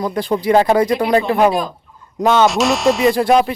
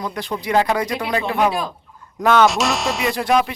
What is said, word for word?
মধ্যে সবজি রাখা রয়েছে, তোমরা একটু ভাবো। না, ভুল উত্তর দিয়েছো, যাও।